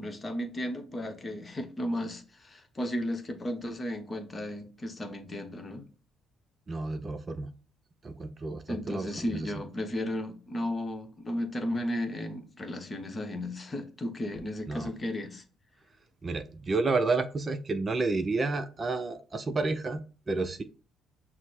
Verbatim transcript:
no está mintiendo, pueda que lo más posible es que pronto se den cuenta de que está mintiendo, ¿no? No, de todas formas, te encuentro bastante Entonces lógico en sí, ese yo sentido. prefiero no, no meterme en, en relaciones ajenas. ¿Tú qué en ese caso No. qué harías? Mira, yo la verdad las cosas es que no le diría a, a su pareja, pero sí.